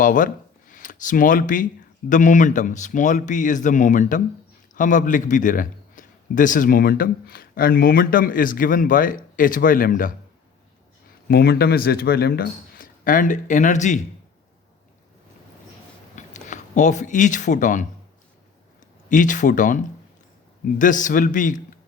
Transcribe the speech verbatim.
power, small p the momentum, small p is the momentum, हम अब लिख भी दे रहे हैं, this is momentum and momentum is given by h by lambda, momentum is h by lambda and energy of each photon, each photon, this will be